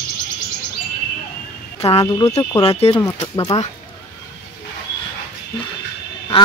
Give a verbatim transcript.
চাঁদগুলো তো কোরাতের মতো বাবা।